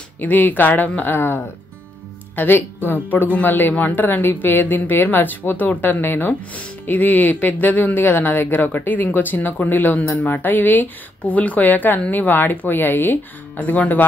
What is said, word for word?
ఇది కాడ అదే పొడుగు మల్లె ఏమో అంటారండి పేరు, దీని పేరు మర్చిపోతూ ఉంటాను నేను. ఇది పెద్దది ఉంది కదా నా దగ్గర ఒకటి, ఇది ఇంకో చిన్న కుండీలో ఉందన్నమాట. ఇవి పువ్వులు కొయ్యాక అన్నీ వాడిపోయాయి. అదిగోండి